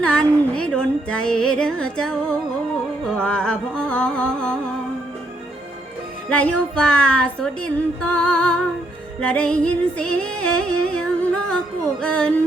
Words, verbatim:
นั้นให้ดลใจเด้อเจ้าพ่อและอยู่ฝ่าสุดดินต่อและได้ยินเสียงนกกูเอิญ